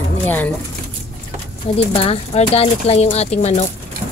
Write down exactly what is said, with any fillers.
Ayan. O, diba? Organic lang yung ating manok.